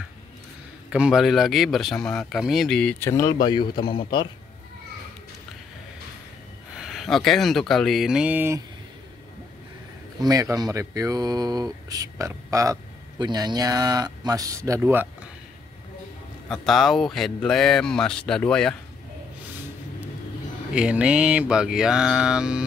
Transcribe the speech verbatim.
Kembali lagi bersama kami di channel Bayu Utama Motor. Oke, untuk kali ini kami akan mereview spare part punyanya Mazda dua atau headlamp Mazda dua ya. Ini bagian